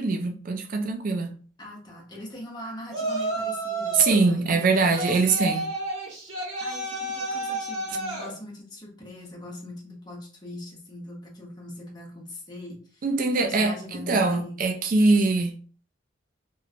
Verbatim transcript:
livro, pode ficar tranquila. Ah, tá. Eles têm uma narrativa meio parecida, tipo, Sim, é também. verdade, eles têm. Ai, fica um pouco cansativo pra mim. Eu gosto muito de surpresa, eu gosto muito do plot twist, assim, do, daquilo que eu não sei o que vai acontecer, Entender, é, personagem então, é verdadeiro. que